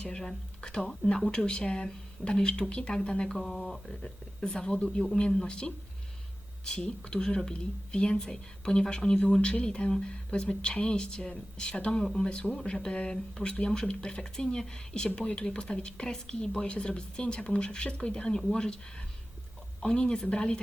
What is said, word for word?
że kto nauczył się danej sztuki, tak, danego zawodu i umiejętności, ci, którzy robili więcej, ponieważ oni wyłączyli tę, powiedzmy, część świadomą umysłu, żeby po prostu ja muszę być perfekcyjnie i się boję tutaj postawić kreski, boję się zrobić zdjęcia, bo muszę wszystko idealnie ułożyć. Oni nie zebrali